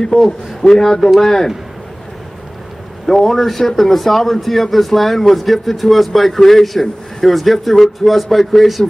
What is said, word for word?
People, we had the land. The ownership and the sovereignty of this land was gifted to us by creation. It was gifted to us by creation